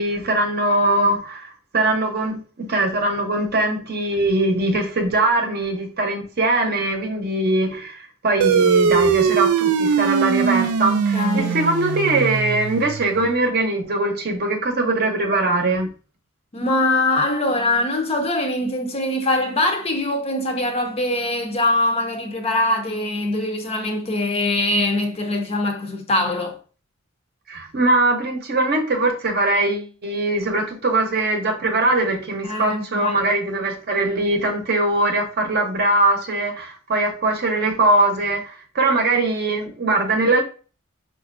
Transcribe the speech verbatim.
saranno, saranno, con- cioè, saranno contenti di festeggiarmi, di stare insieme, quindi poi dai, piacerà a tutti stare all'aria aperta. Ok. E secondo te invece come mi organizzo col cibo? Che cosa potrei preparare? Ma allora, non so, tu avevi intenzione di fare il barbecue o pensavi a robe già magari preparate, dovevi solamente metterle, diciamo, ecco, sul tavolo? Ma principalmente forse farei soprattutto cose già preparate perché mi Eh, scoccio magari di dover stare lì tante ore a far la brace, poi a cuocere le cose, però magari, guarda, nella